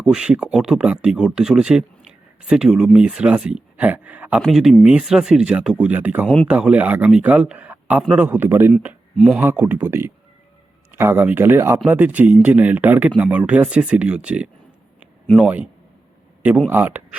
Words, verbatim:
আকস্মিক অর্থপ্রাপ্তি ঘটতে চলেছে, সেটি হলো মেষ রাশি। হ্যাঁ, আপনি যদি মেষ রাশির জাতক ও জাতিকা হন তাহলে আগামীকাল আপনারা হতে পারেন মহাকোটিপতি। আগামীকালে আপনাদের যে ইন জেনারেল টার্গেট নাম্বার উঠে আসছে সেটি হচ্ছে নয় এবং আট।